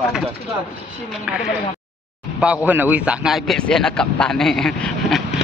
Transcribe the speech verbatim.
Ba ko na uwi sa ngay pesen na kaptan eh.